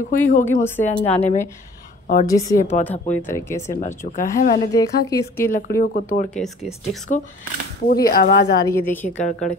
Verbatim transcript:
हुई होगी मुझसे अनजाने में, और जिससे ये पौधा पूरी तरीके से मर चुका है। मैंने देखा कि इसकी लकड़ियों को तोड़ के इसकी स्टिक्स को पूरी आवाज़ आ रही है, देखिए कड़कड़